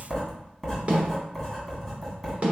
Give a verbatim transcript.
(no speech)